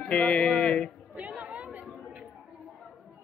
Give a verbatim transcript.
Okay.